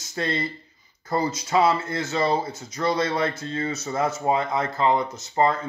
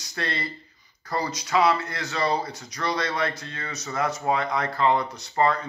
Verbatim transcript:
State coach Tom Izzo. It's a drill they like to use, so that's why I call it the Spartan